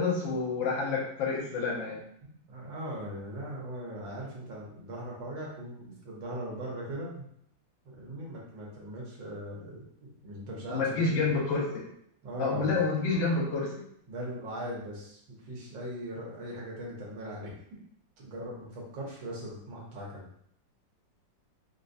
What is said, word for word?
خلص وراح قال لك طريق السلامة يعني. اه لا هو عارف انت ظهرك وجعك ظهرك ظهر كده، يقولي ما ت- ما تعملش آه، مش انت مش قاعد وما تجيش في. جنب الكرسي. اه اه لا، وما تجيش جنب الكرسي. ده للقعاد بس، مفيش اي اي حاجة تاني تعمل عليه. تجرب، متفكرش بس تتمحطح كده.